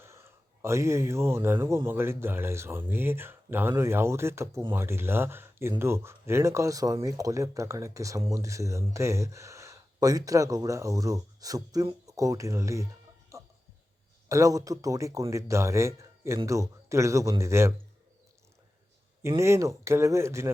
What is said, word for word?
ಅಯ್ಯಯ್ಯೋ, ನನಗೂ ಮಗಳಿದ್ದಾಳೆ ಸ್ವಾಮಿ, ನಾನು ಯಾವುದೇ ತಪ್ಪು ಮಾಡಿಲ್ಲ ಎಂದು ರೇಣುಕಾಸ್ವಾಮಿ ಕೊಲೆ ಪ್ರಕರಣಕ್ಕೆ ಸಂಬಂಧಿಸಿದಂತೆ ಪವಿತ್ರಾ ಗೌಡ ಅವರು ಸುಪ್ರೀಂ ಕೋರ್ಟಿನಲ್ಲಿ ಅಲವತ್ತು ತೋಡಿಕೊಂಡಿದ್ದಾರೆ ಎಂದು ತಿಳಿದುಬಂದಿದೆ. ಇನ್ನೇನು ಕೆಲವೇ ದಿನ